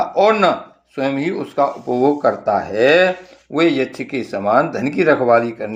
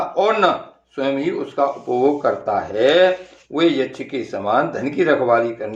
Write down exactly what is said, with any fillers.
और न स्वयं ही उसका उपभोग करता है, वे यक्ष के समान धन की रखवाली करने